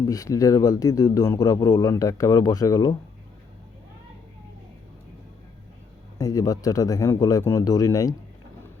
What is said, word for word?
বিশ লিটারের বালতি দুধ দহন করার পর ওলানটা একেবারে বসে গেল। এই যে বাচ্চাটা দেখেন, গলায় কোনো দড়ি নাই,